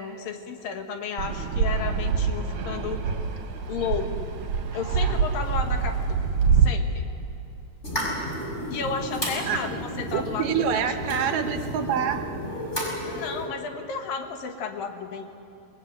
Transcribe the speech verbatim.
Vamos ser sinceros, eu também acho que era Bentinho ficando louco. Eu sempre vou estar do lado da Capitu. Sempre. E eu acho até errado você estar do lado do Bentinho. O filho é a cara do Escobar. Não, mas é muito errado você ficar do lado do Bentinho.